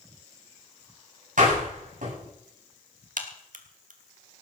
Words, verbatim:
(no speech)